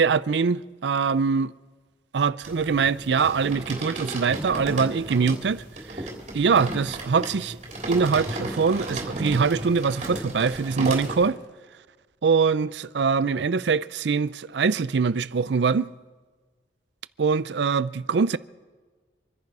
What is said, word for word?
Der Admin ähm, hat nur gemeint, ja, alle mit Geduld und so weiter, alle waren eh gemutet. Ja, das hat sich innerhalb von, es, die halbe Stunde war sofort vorbei für diesen Morning Call. Und ähm, im Endeffekt sind Einzelthemen besprochen worden. Und äh, die grundsätzliche